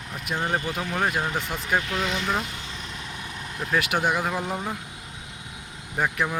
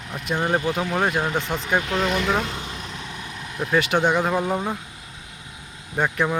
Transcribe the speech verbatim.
আর চ্যানেলে প্রথম হলে চ্যানেলটা সাবস্ক্রাইব করবে বন্ধুরা। তো ফেসটা দেখাতে পারলাম না, ব্যাক ক্যামেরা